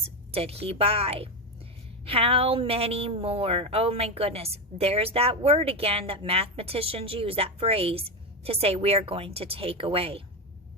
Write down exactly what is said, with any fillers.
did he buy? How many more? Oh my goodness. There's that word again that mathematicians use, that phrase, to say we are going to take away.